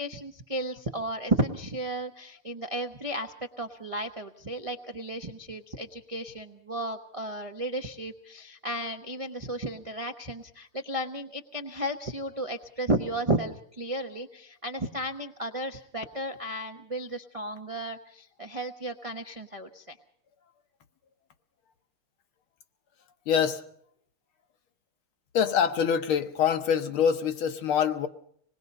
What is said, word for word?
communication skills are essential in the every aspect of life, I would say, like relationships, education, work, or leadership, and even the social interactions. Like learning it can helps you to express yourself clearly, understanding others better, and build a stronger, uh, healthier connections, I would say. Yes, yes, absolutely. Confidence grows with a small